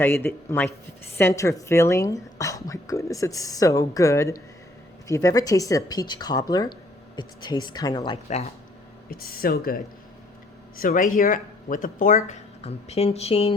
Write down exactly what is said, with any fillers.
tell you that my center filling, oh my goodness, it's so good. If you've ever tasted a peach cobbler, it tastes kind of like that. It's so good. So right here with a fork, I'm pinching